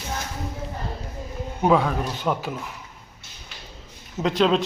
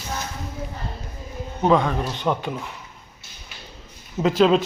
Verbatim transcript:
ਵਾਹਿਗੁਰੂ ਸਤਿਨਾਮ। ਵਿੱਚੇ ਵਿੱਚ